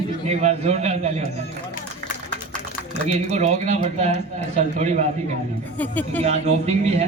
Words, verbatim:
एक बार जोरदार ताली बजा। क्योंकि इनको रोकना पड़ता है, सर थोड़ी बात ही करनी है क्योंकि आज ओपनिंग भी है।